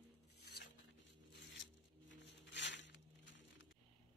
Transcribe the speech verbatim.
(no speech)